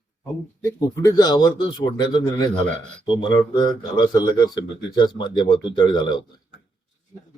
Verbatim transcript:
ते कुकडीचा आवर्तन सोडण्याचा निर्णय झाला तो मला वाटतं कालवा सल्लागार समितीच्याच माध्यमातून त्यावेळी झाला होता.